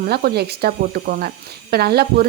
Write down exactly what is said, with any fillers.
கொஞ்சம் எக்ஸ்ட்ரா போட்டுக்கோங்க. இப்போ நல்லா பொரி